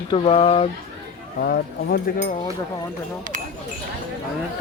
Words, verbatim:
বাঘ আর আমার দেখো আমার দেখো আমার দেখো আমি